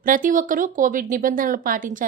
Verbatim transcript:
ప్రతి ఒక్కరూ కోవిడ్ నిబంధనలు పాటించాలి.